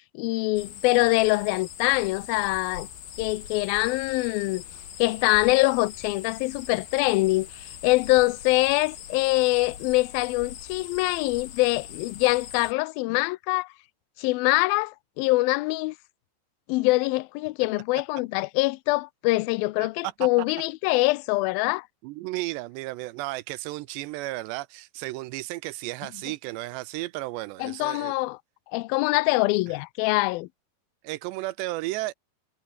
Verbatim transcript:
y, pero de los de antaño, o sea, que, que eran, que estaban en los ochenta así súper trendy. Entonces, eh, me salió un chisme ahí de Giancarlo Simanca, Chimaras y una Miss. Y yo dije, oye, ¿quién me puede contar esto? Pues eh, yo creo que tú viviste eso, ¿verdad? Mira, mira, mira. No, es que ese es un chisme de verdad. Según dicen que sí es así, que no es así, pero bueno, Es ese como, es como una teoría que hay. es como una teoría.